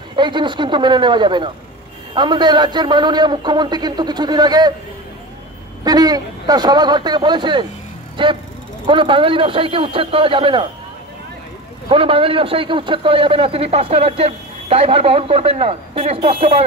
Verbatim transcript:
এই জিনিস কিন্তু মেনে নেওয়া যাবে না। আমাদের রাজ্যের মাননীয় মুখ্যমন্ত্রী কিন্তু কিছুদিন আগে তিনি তার সভাঘর থেকে বলেছিলেন যে কোনো বাঙালি ব্যবসায়ীকে উচ্ছেদ করা যাবে না, কোনো বাঙালি ব্যবসায়ীকে উচ্ছেদ করা যাবে না, তিনি পাঁচটা রাজ্যের দায়ভার বহন করবেন না, তিনি স্পষ্ট